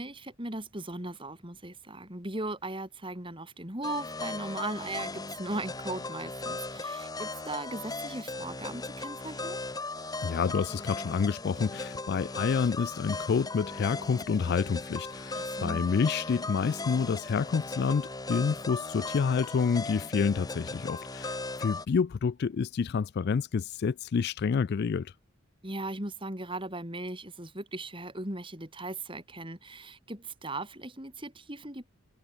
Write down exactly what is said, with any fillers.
Ich fällt mir das besonders auf, muss ich sagen. Bio-Eier zeigen dann auf den Hof, bei normalen Eiern gibt's nur einen Code meistens. Gibt's da gesetzliche Vorgaben zur Kennzeichnung? Ja, du hast es gerade schon angesprochen. Bei Eiern ist ein Code mit Herkunft und Haltung Pflicht. Ach Bei so. Milch steht meist nur das Herkunftsland. Infos zur Tierhaltung, die fehlen tatsächlich oft. Für Bioprodukte ist die Transparenz gesetzlich strenger geregelt. Ja, ich muss sagen, gerade bei Milch ist es wirklich schwer, irgendwelche Details zu erkennen. Gibt's da vielleicht Initiativen, die